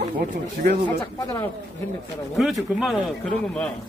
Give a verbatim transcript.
보통 집에서도 살짝 빠져나갈 헬멧 사라고. 그렇죠. 그만은 그런 것만.